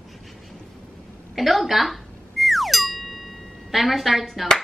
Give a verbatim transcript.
Kadog ka? Timer starts now.